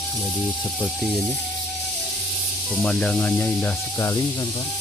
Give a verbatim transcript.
Jadi seperti ini pemandangannya indah sekali kan, Pak.